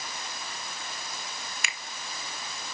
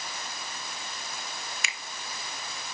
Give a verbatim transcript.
(no speech)